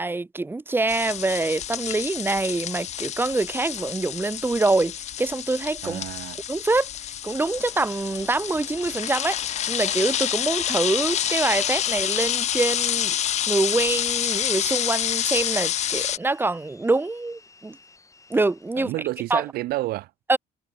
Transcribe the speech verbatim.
Bài kiểm tra về tâm lý này mà kiểu có người khác vận dụng lên tôi rồi. Cái xong tôi thấy cũng, À, cũng đúng phết. Cũng đúng cho tầm tám mươi chín mươi phần trăm ấy. Nhưng mà kiểu tôi cũng muốn thử cái bài test này lên trên người quen, những người xung quanh xem là kiểu nó còn đúng được như ở mức vậy độ hay chính không. xác đến đâu à? Ừ.